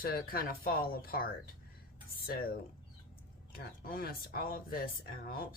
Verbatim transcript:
to kind of fall apart. So got almost all of this out.